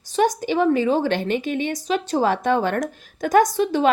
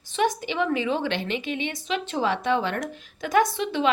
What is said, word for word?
स्वस्थ एवं निरोग रहने के लिए स्वच्छ वातावरण तथा शुद्ध